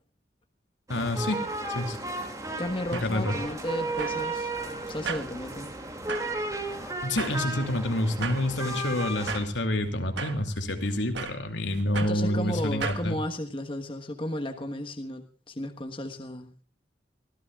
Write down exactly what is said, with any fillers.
Ah, sí, sí, sí. Carne roja, carne roja. Tomate, pesas, salsa de tomate. Sí, la salsa de tomate no me gusta. No me gusta mucho la salsa de tomate. No sé si a ti sí, pero a mí no, Entonces, no me ¿cómo, suele encantar. cómo haces la salsa? ¿O cómo la comes si no, si no es con salsa?